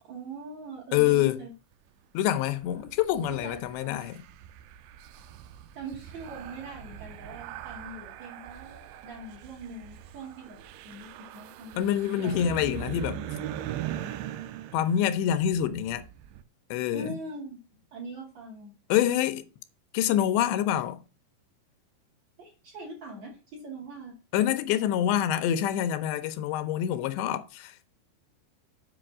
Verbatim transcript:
เออรู้จักไหมวงชื่อวงอะไรรู้จักวะจำไม่ได้จำชื่อวงไม่ได้เหมือนกันแต่ว่าฟังอยู่เพลงเขาดังช่วงหนึงช่วงที่แบบมันเขาทมันมันมันมีเพลงอะไรอีกนะที่แบบความเงียบที่ดังที่สุดอย่างเงี้ยเออำอืมอันนี้ก็ฟังเอ้ยเฮ้ยเกสโนวาหรือเปล่าเอ๊ะใช่หรือเปล่านะคิดสนุกว่าเออน่าจะเกสโนวานะเออใช่ใช่จำได้แล้วเกสโนวาวงที่ผมก็ชอบ